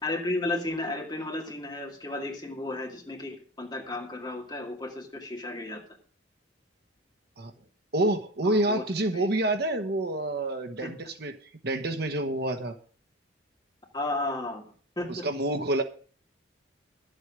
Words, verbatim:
Aeroplane वाला scene है, aeroplane वाला सीन है। उसके बाद एक सीन वो है जिसमें कि बंदा काम कर रहा होता है, ऊपर से उसका शीशा गिर जाता है। ओह ओ यार, तुझे वो भी याद है वो डेंटिस्ट में डेंटिस्ट में जो हुआ था? हाँ उसका मुंह खोला